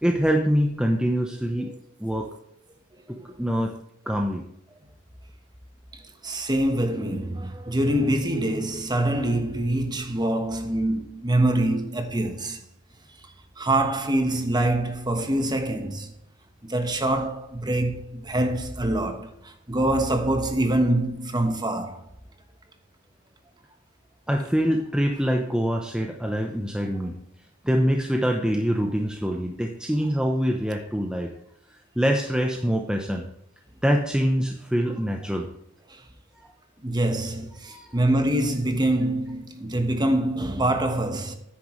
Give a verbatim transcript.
It helped me continuously work to uh, calmly. Same with me. During busy days, suddenly beach walks m- memory appears. Heart feels light for few seconds. That short break helps a lot. Goa supports even from far. I feel trip like Goa stayed alive inside me. They mix with our daily routine slowly. They change how we react to life. Less stress, more passion. That change feel natural. Yes, memories became they become part of us.